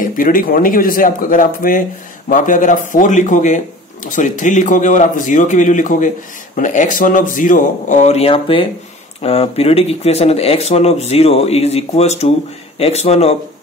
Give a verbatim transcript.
periodic होने की वजह से आप अगर आप में वहां पे अगर आप फोर लिखोगे, सॉरी थ्री लिखोगे और आप जीरो की वैल्यू लिखोगे, मतलब एक्स वन ऑफ जीरो, और यहाँ पे पीरियोडिक इक्वेशन है तो x one of zero is equal to x one of